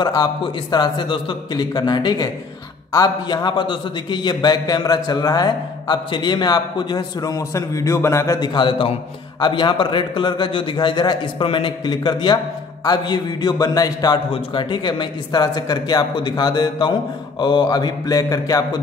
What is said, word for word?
पर आपको इस तरह से दोस्तों क्लिक करना है, ठीक है। अब यहाँ पर दोस्तों देखिए ये बैक कैमरा चल रहा है। अब चलिए मैं आपको जो है स्लो मोशन वीडियो बनाकर दिखा देता हूँ। अब यहाँ पर रेड कलर का जो दिखाई दे रहा है इस पर मैंने क्लिक कर दिया। अब ये वीडियो बनना स्टार्ट हो चुका है, ठीक है। मैं इस तरह से करके आपको दिखा देता हूँ और अभी प्ले करके आपको